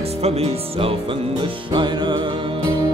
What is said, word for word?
for me, self and the shiner.